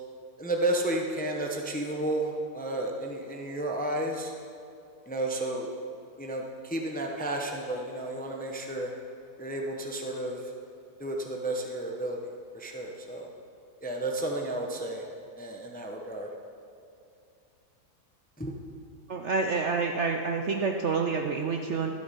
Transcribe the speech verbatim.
in the best way you can that's achievable uh, in, in your eyes. You know, so, you know, keeping that passion, but, you know, you want to make sure you're able to sort of do it to the best of your ability, for sure. So, yeah, that's something I would say in, in that regard. I, I, I, I think I totally agree with you.